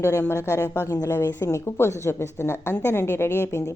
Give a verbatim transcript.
రెండు రెమ్మల కరివేపాకు ఇందులో వేసి మీకు పులుసు చూపిస్తున్నారు. అంతేనండి, రెడీ అయిపోయింది.